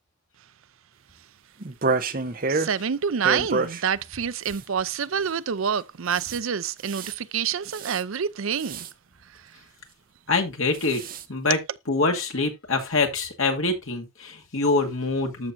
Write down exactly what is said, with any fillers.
Brushing hair, seven to nine. hairbrush. That feels impossible with work, messages, notifications, and everything. I get it, but poor sleep affects everything, your mood,